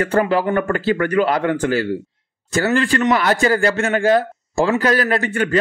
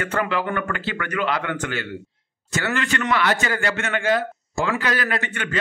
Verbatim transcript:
చిత్రం బాగున్నప్పటికీ ప్రజలు ఆదరించలేదు. చిరంజీవి సినిమా ఆశ్చర్య దెబ్బతినగా పవన్ కళ్యాణ్ నటించిన